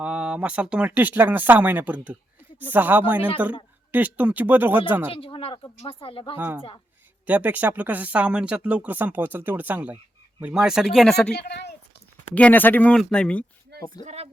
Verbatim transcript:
अं, मसाला तुम्हाला टेस्ट लागणार सहा महिन्यापर्यंत. सहा महिन्यानंतर टेस्ट तुमची बदल होत जाणार. चेंज होणार का मसाला भाजीचा. त्यापेक्षा आपलं कसं सहा महिन्याच्यात लवकर संपवायचं तेवढं चांगलं आहे. म्हणजे माझ्यासाठी घेण्यासाठी घेण्यासाठी मी म्हणत नाही मी.